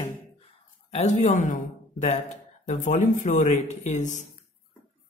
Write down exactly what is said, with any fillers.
As we all know that the volume flow rate is